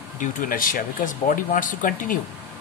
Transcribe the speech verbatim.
due to inertia, because body wants to continue.